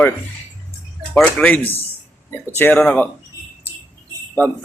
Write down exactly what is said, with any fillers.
Pork. Pork ribs. Putsero na ko.